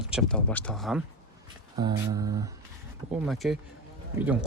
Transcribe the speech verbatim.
чаптал башталган. Бул мынакей үйдүн